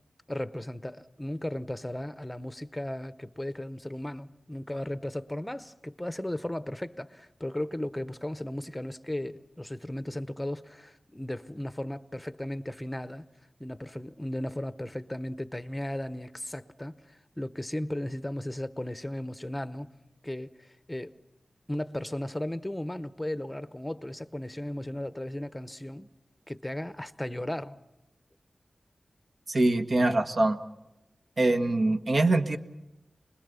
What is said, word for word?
representa, nunca reemplazará a la música que puede crear un ser humano. Nunca va a reemplazar por más que pueda hacerlo de forma perfecta. Pero creo que lo que buscamos en la música no es que los instrumentos sean tocados de f- una forma perfectamente afinada, de una, perfe- de una forma perfectamente timeada ni exacta. Lo que siempre necesitamos es esa conexión emocional, ¿no? Que eh, una persona, solamente un humano puede lograr con otro, esa conexión emocional a través de una canción que te haga hasta llorar. Sí, tienes razón. En, en ese sentido,